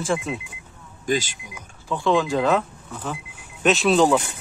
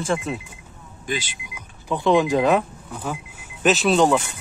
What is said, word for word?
Qanchasini? besh ming. To'xtab on jar, ha? Aha. besh ming dollar.